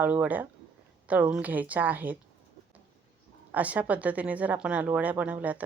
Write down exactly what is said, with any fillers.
आळूवड्या तळून घ्यायच्या आहेत. अशा पद्धतीने जर आपण आळूवड्या बनवल्या तर